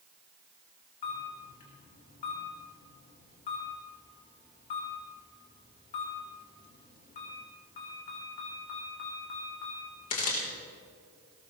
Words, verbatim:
(no speech)